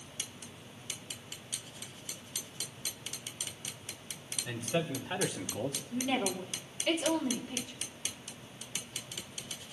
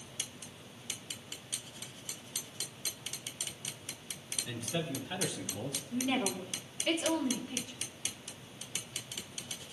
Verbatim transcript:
And Stephanie Patterson calls. You never would. It's only a picture.